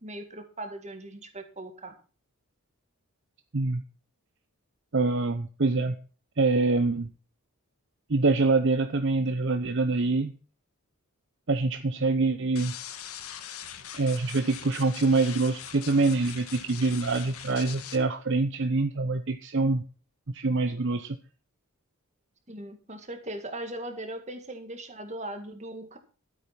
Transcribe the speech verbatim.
meio preocupada de onde a gente vai colocar. Sim. Uh, pois é. é. E da geladeira também, da geladeira daí a gente consegue... É, a gente vai ter que puxar um fio mais grosso, porque também né, ele vai ter que vir lá de trás até a frente ali, então vai ter que ser um, um fio mais grosso. Sim, com certeza. A geladeira eu pensei em deixar do lado do,